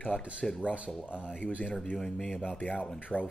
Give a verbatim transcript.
talked to Sid Russell. Uh, he was interviewing me about the Outland Trophy.